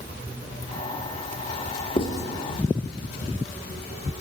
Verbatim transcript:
(no speech)